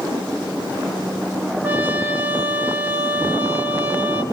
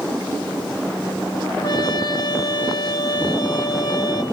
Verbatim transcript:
(no speech)